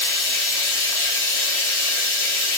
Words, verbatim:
(no speech)